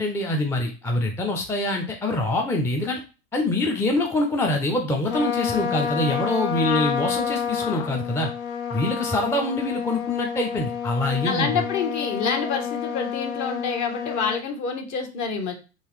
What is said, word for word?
అండి అది మరి అవి రిటర్న్ వస్తాయా అంటే అవి రావండి. ఎందుకంటే అది మీరు గేమ్‌లో కొనుక్కున్నారు. అదేవో దొంగతనం చేసినవి కాదు కదా! ఎవడో వీళ్ళని మోసం చేసి తీసుకున్నవి కాదు కదా! వీళ్ళకి సరదా ఉండి వీళ్ళు కొనుక్కున్నట్టే అయిపోయింది. అలా అయ్యింది. అలాంటప్పుడు ఇంక ఇలాంటి పరిస్థితులు ప్రతి ఇంట్లో ఉంటాయి కాబట్టి వాళ్ళకని ఫోన్ ఇచ్చేస్తున్నారు ఈ మధ్య.